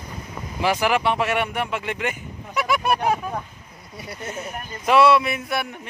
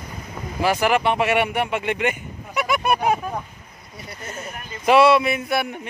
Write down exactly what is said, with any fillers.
Masarap ang pakiramdam pag libre. So minsan